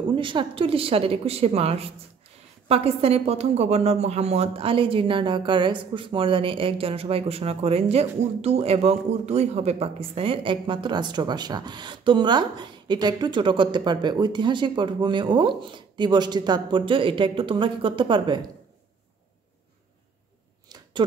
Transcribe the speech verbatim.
উনিশশো আটচল্লিশ সালের একুশে মার্চ পাকিস্তানের প্রথম গভর্নর মোহাম্মদ আলী জিন্নাহ ঢাকার রেসকোর্স ময়দানে এক জনসভায় ঘোষণা করেন যে উর্দু এবং উর্দুই হবে পাকিস্তানের একমাত্র রাষ্ট্রভাষা। তোমরা এটা একটু ছোট করতে পারবে, ঐতিহাসিক পটভূমি ও দিবসটির তাৎপর্য এটা একটু তোমরা কি করতে পারবে,